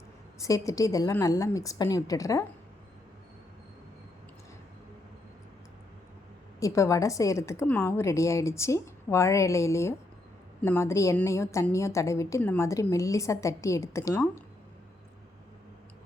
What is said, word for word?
சேர்த்துட்டு இதெல்லாம் நல்லா மிக்ஸ் பண்ணி விட்டுடுறேன். இப்போ வடை செய்கிறதுக்கு மாவு ரெடி ஆகிடுச்சு. வாழை இலையிலையோ இந்த மாதிரி எண்ணெயோ தண்ணியோ தடவிட்டு இந்த மாதிரி மெல்லிசாக தட்டி எடுத்துக்கலாம்.